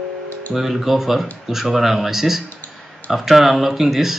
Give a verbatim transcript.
we will go for pushover analysis. After unlocking this,